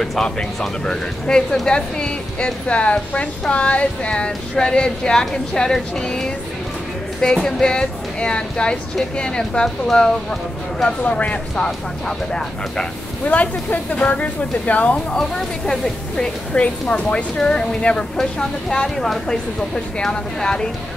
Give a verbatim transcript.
Toppings on the burger. Okay, so Destiny, it's uh, French fries and shredded jack and cheddar cheese, bacon bits, and diced chicken and buffalo buffalo ranch sauce on top of that. Okay. We like to cook the burgers with the dome over because it cre creates more moisture, and we never push on the patty. A lot of places will push down on the patty.